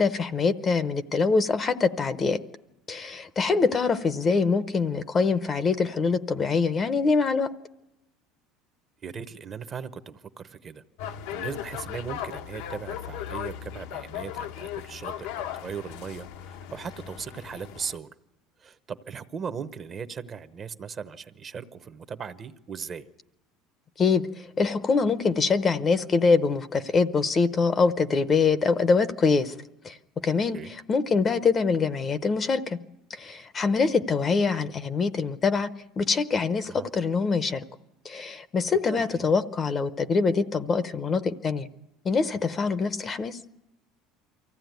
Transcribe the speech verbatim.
في حمايتها من التلوث أو حتى التعديات. تحب تعرف إزاي ممكن نقيم فعالية الحلول الطبيعية يعني دي مع الوقت؟ يا ريت لأن أنا فعلا كنت بفكر في كده. الناس بتحس إن هي ممكن إن هي تتابع الفعالية بجمع بيانات عن تآكل الشاطئ أو تغير المية أو حتى توثيق الحالات بالصور. طب الحكومة ممكن إن هي تشجع الناس مثلا عشان يشاركوا في المتابعة دي وإزاي؟ أكيد الحكومة ممكن تشجع الناس كده بمكافآت بسيطة أو تدريبات أو أدوات قياس، وكمان اوكي. ممكن بقى تدعم الجمعيات المشاركة. حملات التوعية عن أهمية المتابعة بتشجع الناس أها. أكتر إن هم يشاركوا. بس أنت بقى تتوقع لو التجربة دي اتطبقت في مناطق تانية الناس هتفاعلوا بنفس الحماس؟